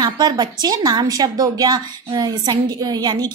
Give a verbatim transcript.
यहाँ पर बच्चे नाम शब्द हो गया, संग यानी